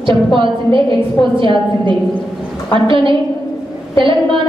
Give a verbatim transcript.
చెప్పుకోవాల్సిందే, expose చేయాల్సిందే. అట్లనే తెలంగాణ